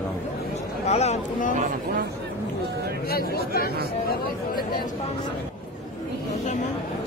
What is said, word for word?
Ala, puna. Puna.